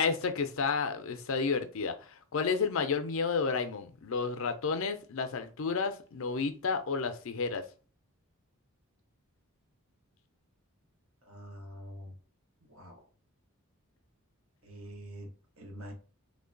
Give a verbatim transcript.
Esta que está, está divertida. ¿Cuál es el mayor miedo de Doraemon? ¿Los ratones, las alturas, Nobita o las tijeras? Ah, wow. Eh, el mayor